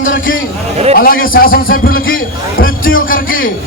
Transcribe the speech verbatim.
అలాగే శాసనసభ్యులకి ప్రతి ఒక్కరికి